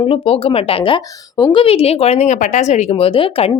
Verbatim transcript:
அவங்களும் போக மாட்டாங்க. உங்கள் வீட்லேயும் குழந்தைங்க பட்டாசு வெடிக்கும்போது கண்டிப்பாக